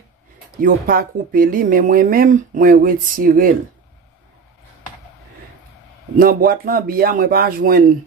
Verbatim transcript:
Yo pas coupé li, mais moi-même, moi retiré. Dans boîte là, bien, moi pas joindre